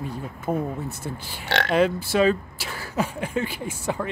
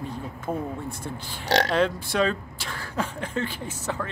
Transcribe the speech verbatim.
You're poor Winston. Um, so, okay, sorry.